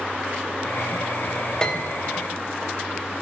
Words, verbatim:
(no speech)